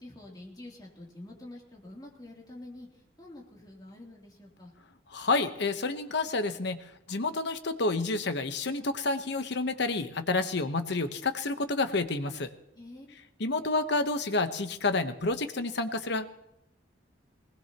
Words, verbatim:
地方で移住者と地元の人がうまくやるためにどんな工夫があるのでしょうか？はい、えーそれに関してはですね、地元の人と移住者が一緒に特産品を広めたり、新しいお祭りを企画することが増えています。えーリモートワーカー同士が地域課題のプロジェクトに参加する